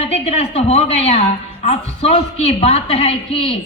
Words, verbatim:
क्षतिग्रस्त हो गया। अफसोस की बात है कि